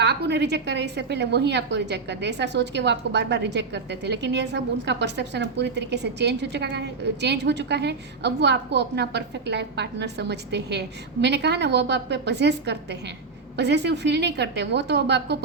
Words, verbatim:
आप उन्हें रिजेक्ट करें इससे पहले वही आपको रिजेक्ट करते, ऐसा सोच के वो आपको बार बार रिजेक्ट करते थे। लेकिन ये सब उनका परसेप्शन अब पूरी तरीके से चेंज हो चुका है चेंज हो चुका है अब वो आपको अपना परफेक्ट लाइफ पार्टनर समझते हैं। मैंने कहा ना, वो अब आप पे पजेस करते हैं, पजेसिव फील नहीं करते, वो तो अब आपको